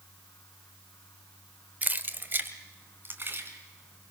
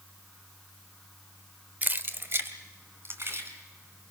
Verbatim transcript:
(no speech)